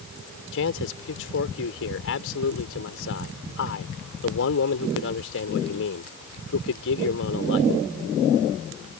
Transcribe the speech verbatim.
Chance has pitchforked you here absolutely to my side. I, the one woman who could understand what you mean, who could give your Mona life.